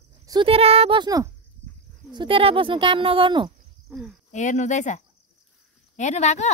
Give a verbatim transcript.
सुतेर बस्नु सुतेर बस्नु काम नगर्नु हेर्नु हुँदैछ हेर्नु भएको